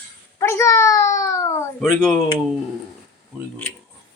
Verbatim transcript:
Pretty good. Pretty good. Pretty good.